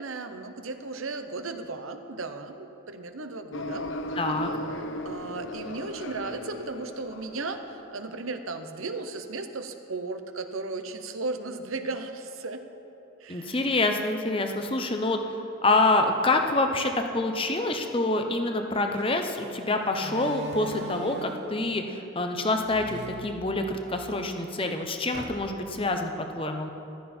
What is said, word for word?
Ну, где-то уже года два, да, примерно два года. Так. А, и мне очень нравится, потому что у меня, а, например, там сдвинулся с места спорт, который очень сложно сдвигался. Интересно интересно. Слушай, ну вот, а как вообще так получилось, что именно прогресс у тебя пошел после того, как ты, а, начала ставить вот такие более краткосрочные цели? Вот с чем это может быть связано, по-твоему?